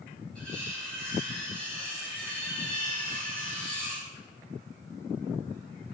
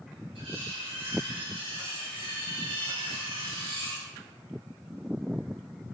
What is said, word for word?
(no speech)